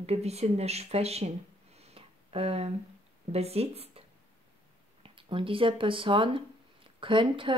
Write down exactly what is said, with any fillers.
gewisse Schwächen äh, besitzt. Und diese Person könnte